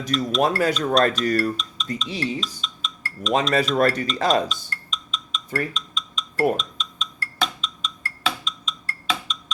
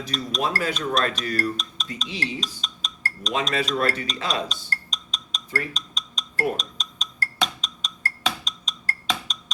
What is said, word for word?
do one measure where I do the E's, one measure where I do the U's. Three, four.